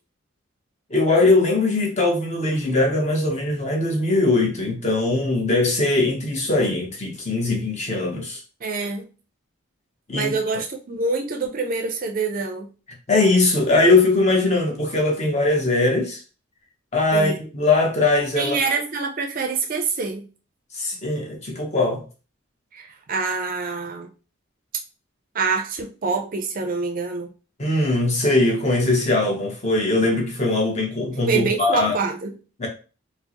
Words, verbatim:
Eu, eu lembro de estar ouvindo Lady Gaga mais ou menos lá em dois mil e oito, então deve ser entre isso aí, entre quinze e vinte anos. É, mas eu gosto muito do primeiro C D dela. É isso. Aí eu fico imaginando, porque ela tem várias eras. É. Aí lá atrás Tem ela. eras que ela prefere esquecer. É, tipo qual? A, a arte pop, se eu não me engano. Hum, não sei, eu conheço esse álbum. Foi, eu lembro que foi um álbum bem co- Foi bem conturbado. flopado.